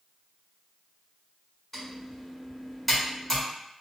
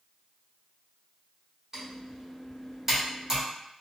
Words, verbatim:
(no speech)